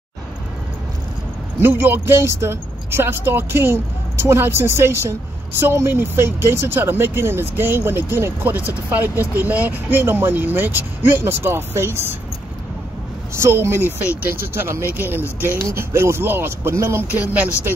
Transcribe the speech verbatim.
New York gangster, trap star king, twin hype sensation. So many fake gangsters try to make it in this game. When they get in court, they start to fight against their man. You ain't no Money Rich. You ain't no Scarface. So many fake gangsters trying to make it in this game. They was lost, but none of them can manage to stay